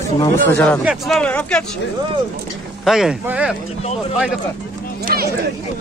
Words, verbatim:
Namusla caradım. Geç lan, geç. Hadi. Haydi.